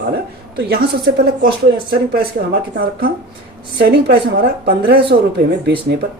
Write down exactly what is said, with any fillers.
है। तो यहाँ सबसे पहले कॉस्ट सेलिंग प्राइस का हमारा कितना रखा, सेलिंग प्राइस हमारा पंद्रह सौ रुपये में बेचने पर